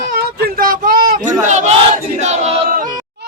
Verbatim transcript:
जिंदाबाद जिंदाबाद जिंदाबाद।